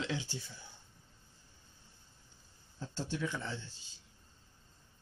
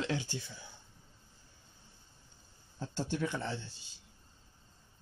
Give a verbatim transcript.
الارتفاع. التطبيق العددي.